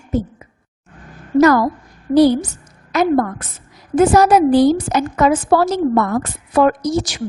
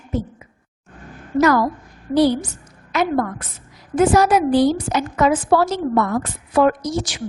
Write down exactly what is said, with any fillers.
pink. Now, names and marks. These are the names and corresponding marks for each